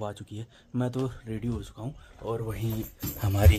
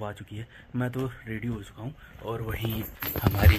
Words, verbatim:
आ चुकी है, मैं तो रेडी हो चुका हूँ और वहीं हमारी